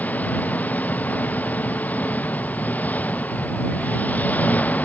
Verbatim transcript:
(no speech)